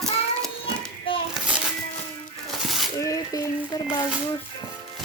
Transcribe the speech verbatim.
Eh, pinter, bagus.